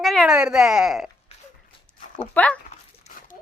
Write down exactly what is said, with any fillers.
അങ്ങനെയാണോ വരുന്നത് ഉപ്പ?